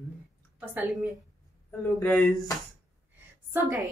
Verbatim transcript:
Pasalimie. Hello guys. So guys,